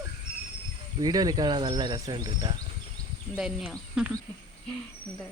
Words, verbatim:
വീഡിയോയിൽ കാണാൻ നല്ല രസമുണ്ട് കേട്ടോ. തന്നെയോ?